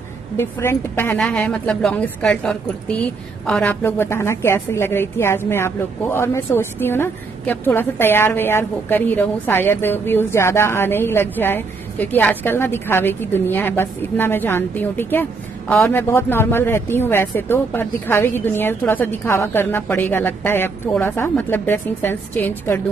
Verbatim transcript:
Different पहना है, मतलब लॉन्ग स्कर्ट और कुर्ती, और आप लोग बताना कैसी लग रही थी आज मैं आप लोग को। और मैं सोचती हूँ ना कि अब थोड़ा सा तैयार व्यार होकर ही रहूं, शायद व्यूज ज्यादा आने ही लग जाए, क्योंकि आजकल ना दिखावे की दुनिया है, बस इतना मैं जानती हूँ, ठीक है। और मैं बहुत नॉर्मल रहती हूँ वैसे तो, पर दिखावे की दुनिया है, थोड़ा सा दिखावा करना पड़ेगा लगता है अब, थोड़ा सा मतलब ड्रेसिंग सेंस चेंज कर दूं।